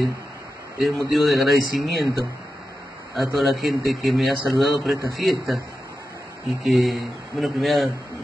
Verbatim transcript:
Es motivo de agradecimiento a toda la gente que me ha saludado por esta fiesta y que, bueno, que me ha